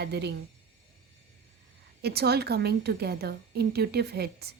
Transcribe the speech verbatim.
gathering. It's all coming together. Intuitive hits.